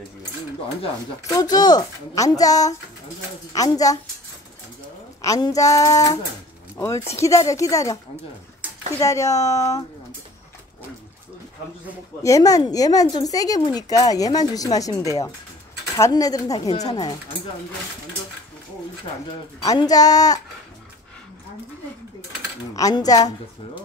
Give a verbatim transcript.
응, 너 앉아, 앉아. 소주, 앉아. 앉아. 앉아. 앉아. 옳지. 기다려, 기다려. 기다려. 얘만, 얘만 좀 세게 무니까 얘만 조심하시면 돼요. 다른 애들은 다 괜찮아요. 앉아, 앉아, 앉아. 어, 이렇게 앉아야지. 앉아. 앉아.